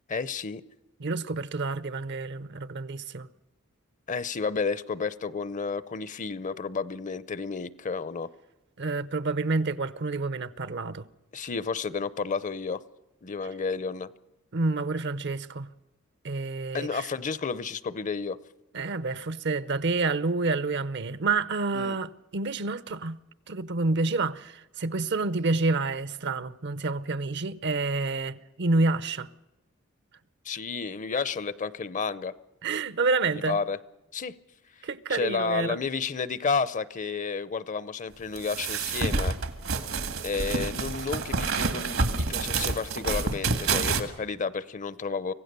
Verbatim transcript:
Eh sì, Io l'ho scoperto tardi, Evangelion, ero grandissima. eh sì, vabbè, l'hai scoperto con, eh, con i film, probabilmente, remake, o no? Eh, probabilmente qualcuno di voi me ne ha parlato. Sì, forse te ne ho parlato io, di Evangelion. Mm, ma pure Francesco. Eh, E... no, a Francesco lo feci scoprire io. Eh, beh, forse da te a lui, a lui a me. Ma Mm. eh, invece un altro, ah, un altro che proprio mi piaceva, se questo non ti piaceva è strano, non siamo più amici, è Inuyasha. Sì, in Yasha ho letto anche il manga, Ma mi veramente? pare. Sì, Che c'è carino che la, la era. mia vicina di casa che guardavamo sempre Inuyasha insieme. E non, non che non mi piacesse particolarmente, poi per carità, perché non trovavo